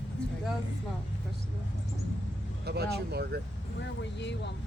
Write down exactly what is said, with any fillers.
That was a small question. How about well, you, Margaret? Where were you on